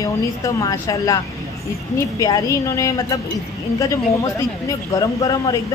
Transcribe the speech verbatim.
mayonnaise तो माशाल्लाह इतनी प्यारी इन्होंने, मतलब इनका जो मोमोज इतने गरम गरम और एकदम